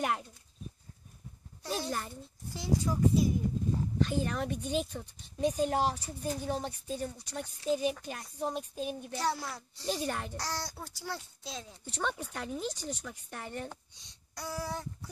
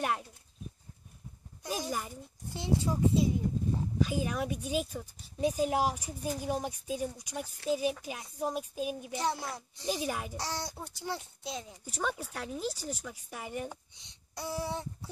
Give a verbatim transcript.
dilerdin? Ne dilerdin? Seni çok seviyorum. Hayır ama bir dilek tut. Mesela çok zengin olmak isterim, uçmak isterim, prenses olmak isterim gibi. Tamam. Ne dilerdin? Ee, uçmak isterim. Uçmak mı isterdin? Niçin uçmak isterdin? Ee,